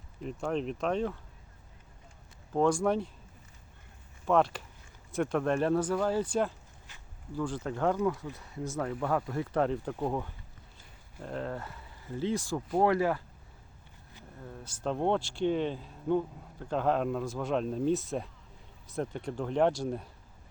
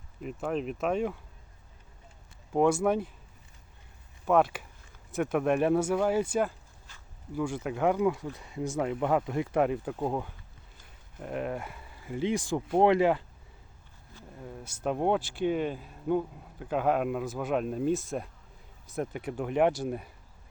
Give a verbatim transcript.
Вітаю, вітаю. Познань. Парк Цитаделя називається. Дуже так гарно. Тут, не знаю, багато гектарів такого е, лісу, поля, е, ставочки. Ну, таке гарне розважальне місце. Все таки догляджене.